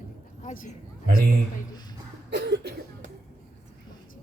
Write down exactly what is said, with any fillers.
आणि